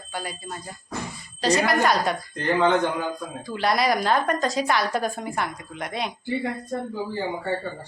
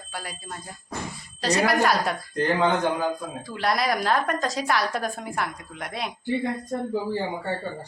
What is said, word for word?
चप्पल आहेत ते माझ्या, तसे पण चालतात. ते मला जमणार पण नाही. तुला नाही जमणार पण तसे चालतात असं मी सांगते तुला रे. ठीक आहे चल बघूया मग काय करणार.